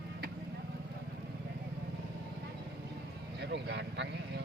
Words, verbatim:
Emang ganteng ya.